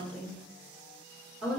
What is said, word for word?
I